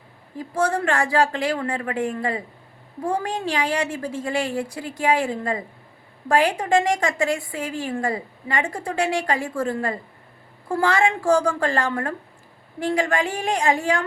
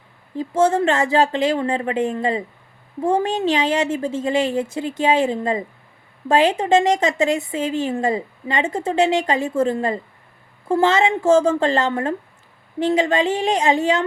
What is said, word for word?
இப்போதும் ராஜாக்களே உணர்வடையுங்கள். பூமியின் நியாயாதிபதிகளே எச்சரிக்கையாயிருங்கள். பயத்துடனே கர்த்தரை சேவியுங்கள், நடுக்கத்துடனே களி கூறுங்கள். குமாரன் கோபம் கொள்ளாமலும் நீங்கள் வழியிலே அழியாமல்